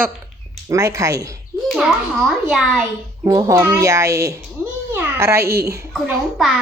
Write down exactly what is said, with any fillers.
ไม้ไข่หัวหอมใหญ่หัวหอมใหญ่อะไรอีกขนมปัง